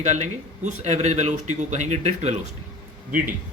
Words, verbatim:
निकाल लेंगे, उस एवरेज वेलोसिटी को कहेंगे ड्रिफ्ट वेलोसिटी वी डी।